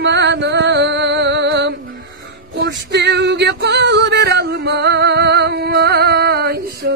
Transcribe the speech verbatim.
Manam kuş devge kol ver almay.